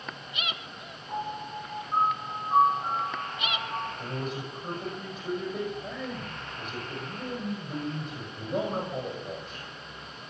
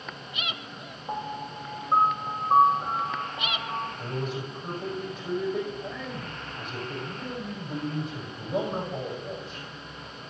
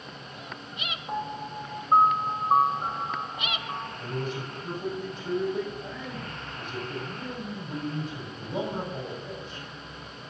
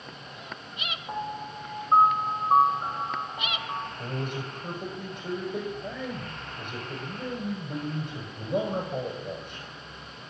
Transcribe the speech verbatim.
And it was a perfectly terrific thing, as if the wind blew to blown up all of us.